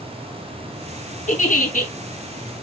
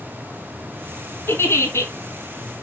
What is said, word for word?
(no speech)